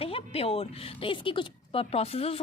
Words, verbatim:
हैं प्योर। तो इसकी कुछ प्रोसेस